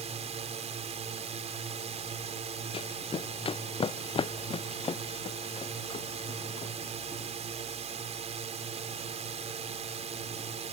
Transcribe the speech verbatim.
(no speech)